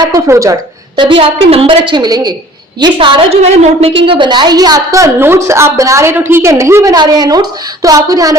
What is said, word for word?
आपको flow chart, तभी आपके नंबर अच्छे मिलेंगे। ये सारा जो मैंने नोट मेकिंग का बनाया, ये आपका नोट्स आप बना रहे हैं तो ठीक है, नहीं बना रहे हैं नोट्स तो आपको ध्यान